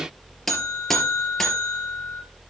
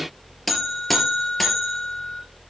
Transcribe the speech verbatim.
(no speech)